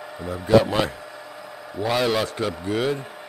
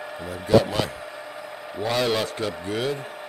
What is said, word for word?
And I've got my Y locked up good.